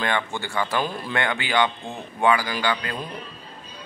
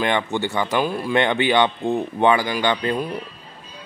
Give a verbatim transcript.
मैं आपको दिखाता हूँ। मैं अभी आपको बाणगंगा पे हूँ